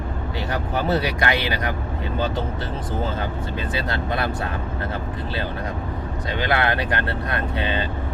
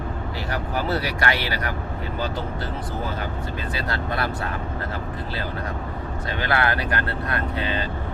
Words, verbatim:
นี่ครับขวามือไกลๆนะครับเห็นบ่ตรงตึงสูงครับจะเป็นเส้นทางพระรามสามนะครับถึงแล้วนะครับใช้เวลาในการเดินทางแค่